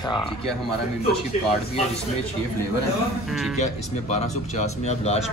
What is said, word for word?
ठीक है। हमारा मेंबरशिप कार्ड भी है, इसमें छः फ्लेवर है। ठीक है, इसमें बारह सौ पचास में आप लार्ज